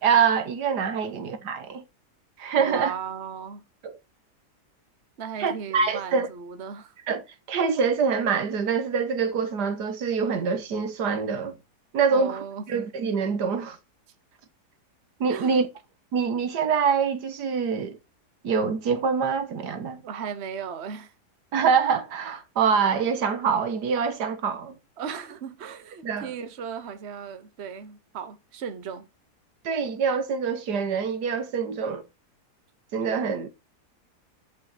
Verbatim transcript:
呃，一个男孩，一个女孩。哇哦，那还看起挺满来是足的。看起来是很满足，但是在这个过程当中是有很多心酸的，那种苦哦，就自己能懂。你你你你现在就是有结婚吗？怎么样的？我还没有哎。哇，要想好，一定要想好听的。你说好像对，好慎重。对，一定要慎重选人，一定要慎重，真的很